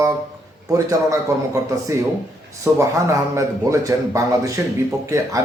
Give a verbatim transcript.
পরিচালনা কর্মকর্তা সিইও সুবহান আহমেদ বলেছেন, বাংলাদেশের বিপক্ষে